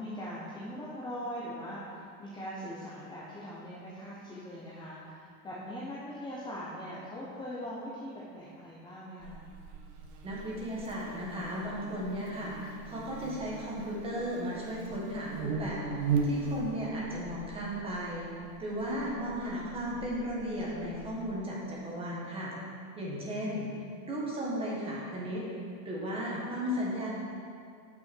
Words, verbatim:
มีการทิ้งร่องรอยหรือว่ามีการสื่อสารแบบที่เราเนี่ยไม่คาดคิดเลยนะคะแบบนี้นักวิทยาศาสตร์เนี่ยเขาเคยลองวิธีแปลกๆอะไรบ้างไหมคะนักวิทยาศาสตร์นะคะบางคนเนี่ยค่ะเขาก็จะใช้คอมพิวเตอร์มาช่วยค้นหารูปแบบที่คนเนี่ยอาจจะมองข้ามไปหรือว่ามองหาความเป็นระเบียบในข้อมูลจากจักรวาลค่ะอย่างเช่นรูปทรงเลขาคณิตหรือว่าวางสัญญาณ